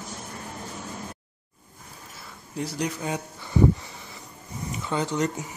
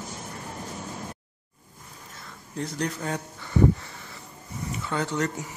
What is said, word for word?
This live at right lip